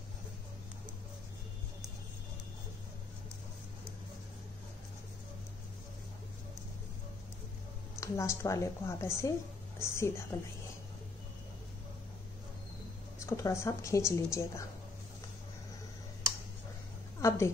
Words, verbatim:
Last वाले को आप ऐसे सीधा बनाइए, इसको थोड़ा सा आप खींच लीजिएगा। अब देखिए